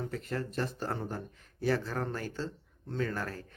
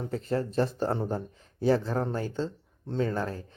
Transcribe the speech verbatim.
पेक्षा जास्त अनुदान या घरांना इथं मिळणार आहे.